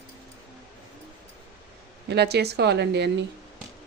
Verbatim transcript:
ఇలా చేసుకోవాలండి అన్నీ.